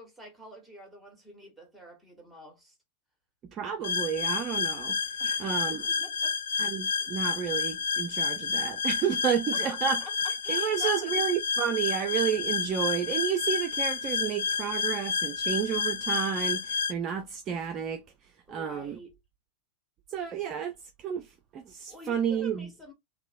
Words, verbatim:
Psychology are the ones who need the therapy the most. Probably. I don't know. Um, I'm not really in charge of that. But uh, it was just really funny. I really enjoyed. And you see the characters make progress and change over time. They're not static. Um, right. So, yeah, it's kind of it's well, funny. You me some